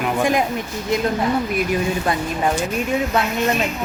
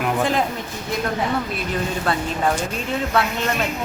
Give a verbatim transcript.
ചില മെറ്റീരിയലൊന്നും വീഡിയോയിൽ ഒരു ഭംഗി ഉണ്ടാവില്ല. വീഡിയോയിൽ ഭംഗിയുള്ള